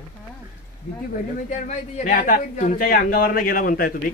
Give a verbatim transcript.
आता तुमच्याही अंगावर गेला म्हणताय तुम्ही.